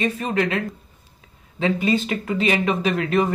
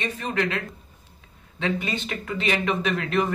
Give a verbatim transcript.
If you didn't, then please stick to the end of the video